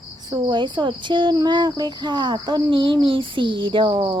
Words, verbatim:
สวยสดชื่นมากเลยค่ะต้นนี้มีสี่ดอก